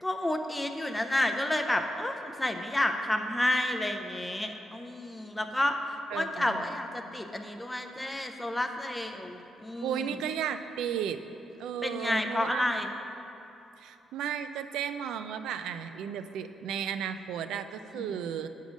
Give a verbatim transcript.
ก็อุดอีทอยู่นั่นน่ะก็เลยแบบเออสงสัยไม่อยากทำให้อะไรอย่างงี้อืมแล้วก็เอ้นกะว่าอยากจะติดอันนี้ด้วยเจ้โซลาร์เซลล์อือุ้ยมนี่ก็อยากติดเอเป็นไงอเพราะอะไรไม่ก็เจ๊มองว่าแบบอ่ะ in the fu- ในอนาคตอะก็คือ